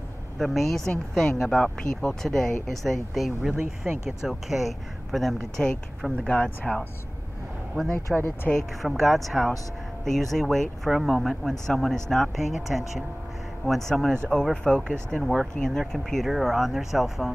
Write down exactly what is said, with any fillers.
The amazing thing about people today is that they really think it's okay for them to take from the God's house. When they try to take from God's house, they usually wait for a moment when someone is not paying attention, when someone is over-focused and working in their computer or on their cell phone.